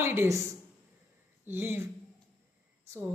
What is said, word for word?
holidays, leave. So